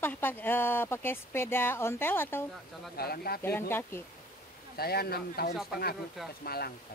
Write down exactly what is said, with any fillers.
Apa uh, pakai sepeda ontel atau jalan kaki? Jalan kaki. Saya enam tahun setengah ke Semarang.